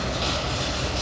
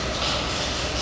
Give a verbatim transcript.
(no speech)